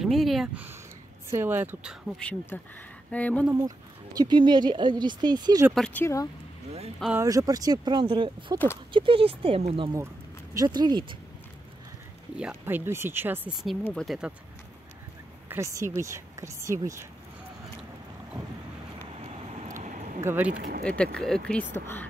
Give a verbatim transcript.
Мерия целая тут, в общем-то. Mon amour, tu peux me rester ici, je partirai. Je partir prendre photo. Tu peux rester, mon amour. Je très vite. Я пойду сейчас и сниму вот этот красивый, красивый. Говорит это Кристо.